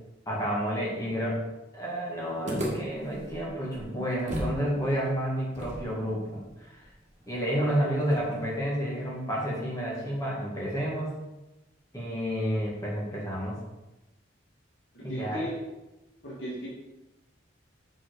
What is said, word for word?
Hagámosle, y creo, "Ah, no, es que no hay tiempo". Y yo, bueno, entonces voy a armar mi propio grupo. Y le dije a unos amigos de la competencia y dijeron, parce, sí, me da chimba, empecemos. Y pues empezamos. Y Porque es ya, que, porque es que